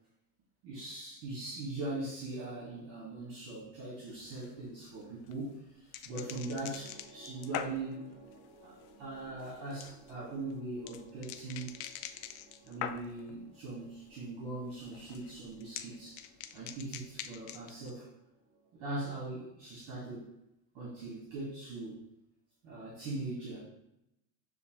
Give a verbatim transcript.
is is usually see her in her own shop, try to sell things for people. But from that, she usually uh, has her own way of getting uh, maybe some chewing gum, some sweets, some biscuits, and eat it for herself. That's how she started until it get to uh, teenager.